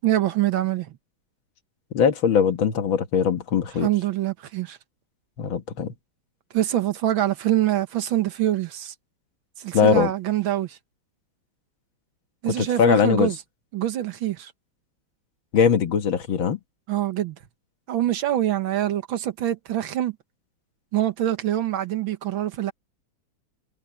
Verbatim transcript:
يا ابو حميد عامل ايه؟ زي الفل يا بود، انت اخبارك ايه؟ يا رب تكون الحمد بخير. لله بخير. يا رب دايما. كنت لسه بتفرج على فيلم فاست اند فيوريوس، لا يا راجل. سلسلة جامدة أوي. لسه كنت شايف بتتفرج على آخر انهي جزء؟ جزء، الجزء الأخير. جامد الجزء الاخير، ها؟ اه جدا. أو مش أوي يعني، هي القصة ابتدت ترخم إن هما ابتدوا تلاقيهم قاعدين بيكرروا في اللعبة.